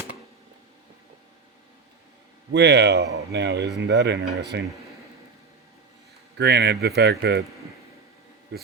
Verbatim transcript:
Well, now isn't that interesting? Granted, the fact that this